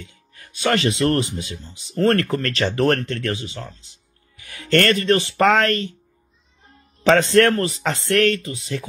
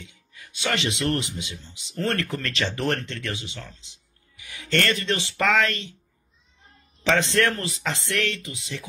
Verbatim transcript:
Só Jesus, meus irmãos, único mediador entre Deus e os homens. Entre Deus Pai, para sermos aceitos, reconhecidos,